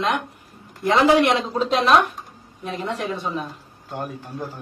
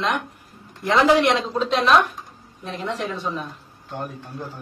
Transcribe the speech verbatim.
இழந்தது நீ எனக்கு கொடுத்தேன்னா எனக்கு என்ன செய்யணும்னு சொன்ன?